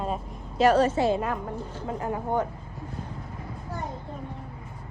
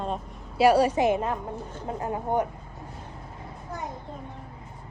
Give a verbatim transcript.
เดี๋ยวเออเสน้ำมันมันอนาคต